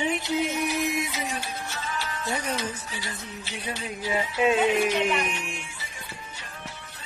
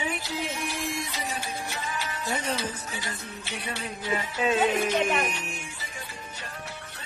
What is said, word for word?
Hey.